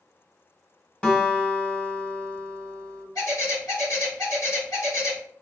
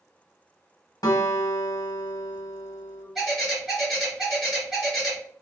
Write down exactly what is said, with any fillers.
(no speech)